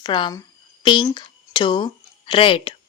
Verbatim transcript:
from pink to red.